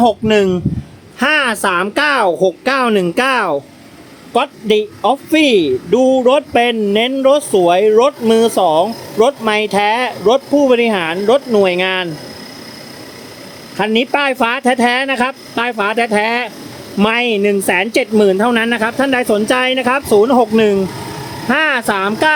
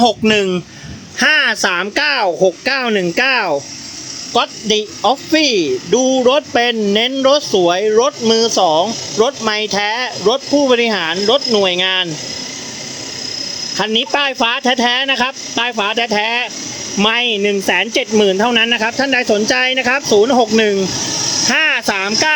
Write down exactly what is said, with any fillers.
หกหนึ่ง ห้าสามเก้า หกเก้าหนึ่งเก้าก็อตดิออฟฟี่ดูรถเป็นเน้นรถสวยรถมือสองรถไม่แท้รถผู้บริหารรถหน่วยงานคันนี้ป้ายฟ้าแท้ๆนะครับป้ายฟ้าแท้ๆไม่หนึ่งแสนเจ็ดหมื่นเท่านั้นนะครับท่านใดสนใจนะครับศูนย์หกหนึ่ง ห้าสามเก้า